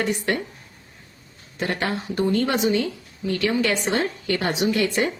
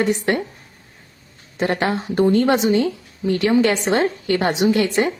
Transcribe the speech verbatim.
दिसतंय. तर आता दोन्ही बाजूने मीडियम गॅसवर हे भाजून घ्यायचंय.